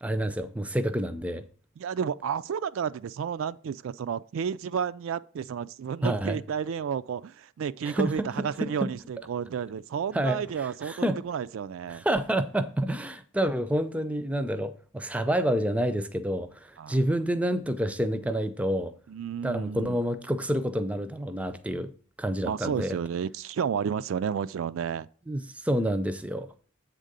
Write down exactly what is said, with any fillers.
あれなんですよ。もう性格なんで。いや、でも、アホだからといって、その、なんていうんですか、その、掲示板にあって、その、自分の携はい。帯電話をこう、ね、切り込み入れて剥がせるようにして、こう、でそんなアイはい。デアは相当出てこないですよね。多分本当に、なんだろう、サバイバルじゃないですけど、自あ分で何とかしていかないと、うー多分このまん。ま帰国することになるだろうなっていう感じだまあ、ったんで、そうですよね。危機感はありますよね、もちろんね。そうなんですよ。